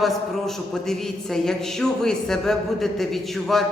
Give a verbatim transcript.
Вас прошу, подивіться, якщо ви себе будете відчувати